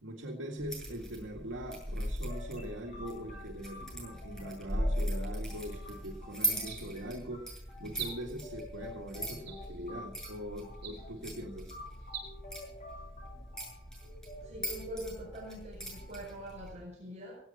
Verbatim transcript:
Muchas veces el tener la razón sobre algo o el querer no, indagar sobre algo, discutir con alguien sobre algo, muchas veces se puede robar esa tranquilidad. ¿O, o tú qué piensas? Sí, concuerdo totalmente que se puede robar la tranquilidad.